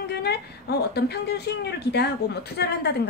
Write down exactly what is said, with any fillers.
평균을 어, 어떤 평균 수익률을 기대하고 뭐 투자를 한다든가